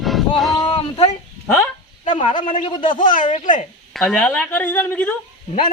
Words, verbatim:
આમ થઈ હા તે મારા મને કે દસો આવ્યો એટલે અલ્યા અલ્યા કરીશ ને મેં કીધું ના